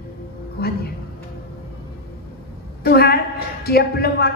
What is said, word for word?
Kuat ya. Tuhan, dia belum